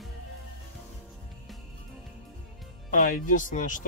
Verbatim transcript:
А, единственное, что